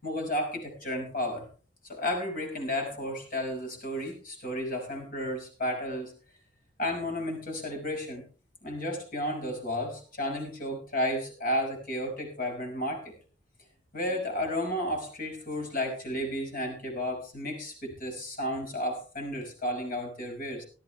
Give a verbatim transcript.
Mughals' architecture and power. So every brick in that force tells a story, stories of emperors, battles, and monumental celebration. And just beyond those walls, Chandni Chowk thrives as a chaotic, vibrant market, where the aroma of street foods like jalebis and kebabs mix with the sounds of vendors calling out their wares.